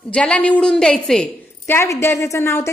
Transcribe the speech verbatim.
ज्याला निवडून द्यायचे त्या विद्यार्थ्याचं नाव